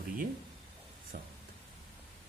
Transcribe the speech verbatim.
wie? So.